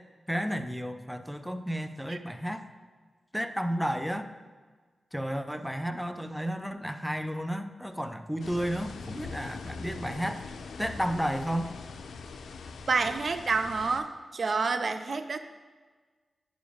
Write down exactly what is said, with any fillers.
khá là nhiều và tôi có nghe tới bài hát Tết Đong Đầy á. Trời ơi, bài hát đó tôi thấy nó rất là hay luôn á, nó còn là vui tươi nữa. Không biết là bạn biết bài hát Tết Đong Đầy không? Bài hát đó hả? Trời ơi, bài hát đó